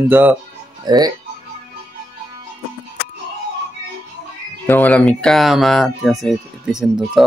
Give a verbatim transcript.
The eh. Tengo la mi cama, estoy haciendo todo.